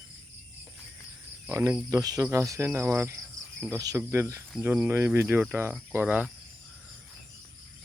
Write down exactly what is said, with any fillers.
অনেক দর্শক আছেন, আমার দর্শকদের জন্য এই ভিডিওটা করা।